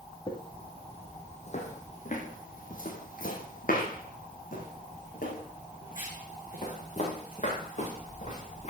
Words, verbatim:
(no speech)